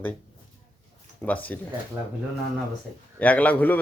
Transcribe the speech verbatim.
বাস এক লাখ হলেও না না বাসাই এক লাখ হলেও